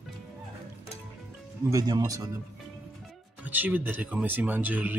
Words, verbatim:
Vediamo solo. Ma ci vedete come si mangia il riso?